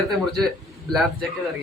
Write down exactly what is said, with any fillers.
നേരത്തെ മുറിച്ച് lab check അറിയാം.